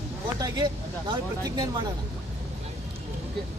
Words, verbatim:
Vote ಆಗಿ ನಾವು ಪ್ರತಿಜ್ಞೆ ಮಾಡೋಣ.